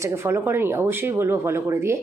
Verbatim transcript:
যাকে ফলো করেনি অবশ্যই বলবো ফলো করে দিয়ে